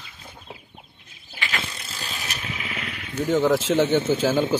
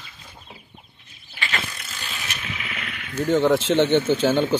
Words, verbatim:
video अगर अच्छे लगे तो चैनल को